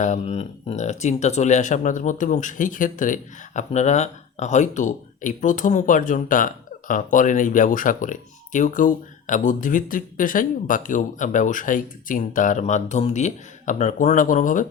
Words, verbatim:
চিন্তা চলে আসে আপনাদের মধ্যে, এবং সেই ক্ষেত্রে আপনারা হয়তো এই প্রথম উপার্জনটা করেন এই ব্যবসা করে। কেউ কেউ বুদ্ধিভিত্তিক পেশায় বা কেউ ব্যবসায়িক চিন্তার মাধ্যম দিয়ে আপনারা কোনো না কোনোভাবে